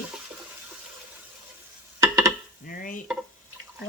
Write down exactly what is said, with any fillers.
All right.